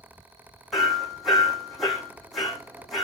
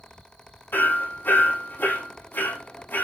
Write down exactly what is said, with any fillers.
(no speech)